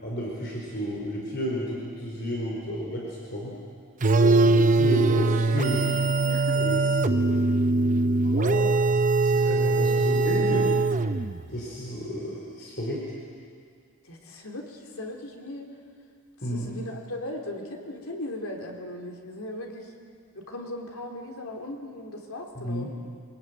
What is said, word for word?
andere Fische zu irritieren und zu kritisieren und äh, wegzukommen. Das ist verrückt. Das ist ja wirklich, ist ja wirklich wie, das ist wie eine andere Welt. Wir kennen, wir kennen diese Welt einfach noch nicht. Wir sind ja wirklich, wir kommen so ein paar Meter nach unten und das war's dann auch.